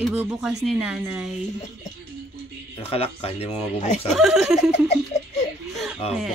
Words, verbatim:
Ibubukas ni nanay. Nakalak ka, hindi mo mabubuksan. Oh,